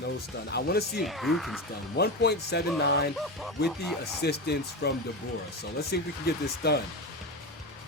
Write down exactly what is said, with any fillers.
No stun. I want to see if Wu can stun. one point seven nine with the assistance from Dabura. So let's see if we can get this stun.